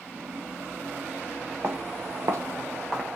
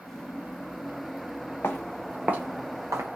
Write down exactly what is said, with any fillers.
(no speech)